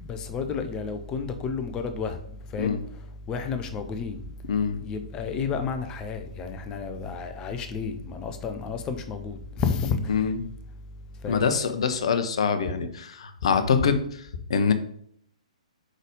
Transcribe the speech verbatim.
بس برضه لا يعني لو كون ده كله مجرد وهم فاهم واحنا مش موجودين مم. يبقى ايه بقى معنى الحياه؟ يعني احنا عايش ليه؟ ما انا اصلا انا اصلا مش موجود. ما ده ده السؤال الصعب يعني. اعتقد ان